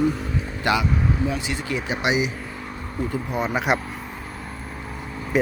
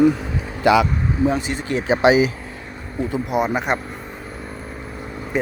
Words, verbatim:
จากเมืองศรีสะเกษจะไปอุทุมพรนะครับ